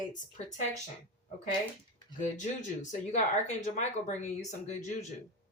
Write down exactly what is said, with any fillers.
It's protection, okay? Good juju. So you got Archangel Michael bringing you some good juju.